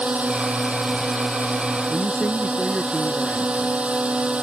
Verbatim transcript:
When you sing before your team,